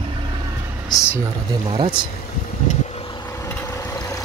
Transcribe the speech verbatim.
Siara dia Marat.